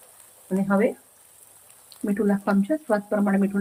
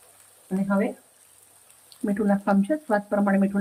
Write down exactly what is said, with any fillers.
અને હવે મીઠું નાખવાનું છે, સ્વાદ પ્રમાણે મીઠું